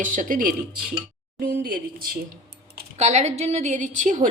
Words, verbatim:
এর সাথে দিয়ে দিচ্ছি নুন, দিয়ে দিচ্ছি কালারের জন্য, দিয়ে দিচ্ছি হলুদ।